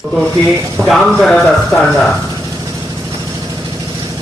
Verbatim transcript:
काम करत असताना